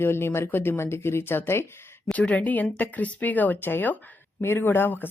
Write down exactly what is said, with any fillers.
వీడియోల్ని మరికొద్ది మందికి రీచ్ అవుతాయి. చూడండి ఎంత క్రిస్పీగా వచ్చాయో. మీరు కూడా ఒక